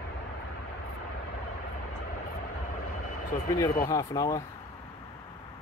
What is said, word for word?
So I've been here about half an hour.